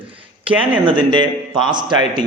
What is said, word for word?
can എന്നതിൻ്റെ past ആയിട്ട്